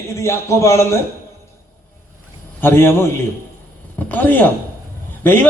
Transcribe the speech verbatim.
ഇത് യാക്കോബാണെന്ന് അറിയാമോ ഇല്ലയോ? അറിയാം. ദൈവ